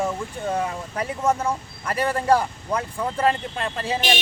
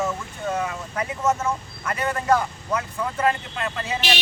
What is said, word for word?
తల్లికి వందనం, అదేవిధంగా వాళ్ళకి సంవత్సరానికి పదిహేను వేల